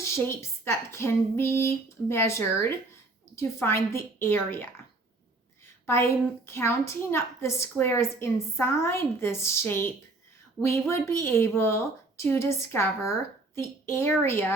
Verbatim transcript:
shapes that can be measured to find the area. By counting up the squares inside this shape, we would be able to discover the area